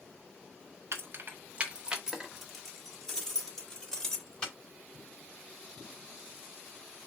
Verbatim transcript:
(no speech)